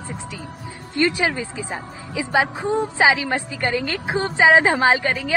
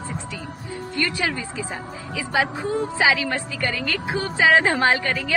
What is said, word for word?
सोलह फ्यूचर विज के साथ इस बार खूब सारी मस्ती करेंगे, खूब सारा धमाल करेंगे।